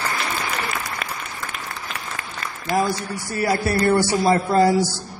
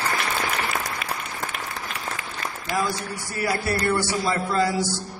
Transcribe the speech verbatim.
Now, as you can see, I came here with some of my friends.